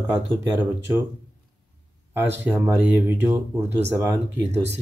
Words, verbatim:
प्यारे बच्चों, आज की हमारी ये वीडियो उर्दू ज़बान की दूसरी